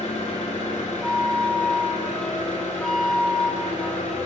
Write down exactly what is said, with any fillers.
(no speech)